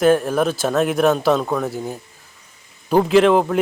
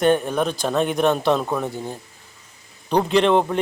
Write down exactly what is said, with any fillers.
ನಮಸ್ತೆ, ಎಲ್ಲರೂ ಚೆನ್ನಾಗಿದ್ದೀರಾ ಅಂತ ಅಂದ್ಕೊಂಡಿದ್ದೀನಿ. ತೂಪ್ಗೆರೆ ಹೋಬಳಿ